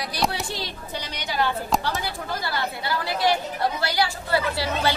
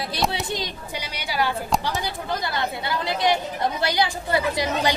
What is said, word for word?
এই বয়সী ছেলে মেয়ে যারা আছে, আমাদের ছোট যারা আছে, তারা অনেকে মোবাইলে আসক্ত হয়ে পড়ছে। মোবাইল